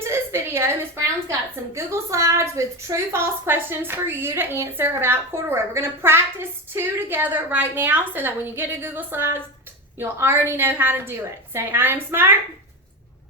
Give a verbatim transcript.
To this video, Miss Brown's got some Google Slides with true-false questions for you to answer about corduroy. We're going to practice two together right now so that when you get to Google Slides, you'll already know how to do it. Say, I am smart.